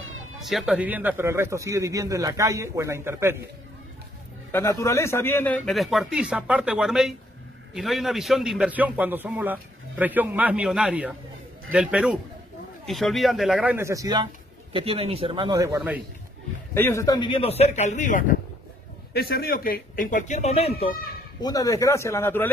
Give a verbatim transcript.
ciertas viviendas, pero el resto sigue viviendo en la calle o en la intemperie. La naturaleza viene, me descuartiza, parte Guarmey, y no hay una visión de inversión cuando somos la región más millonaria del Perú, y se olvidan de la gran necesidad que tienen mis hermanos de Guarmey. Ellos están viviendo cerca del río acá, ese río que en cualquier momento, una desgracia, la naturaleza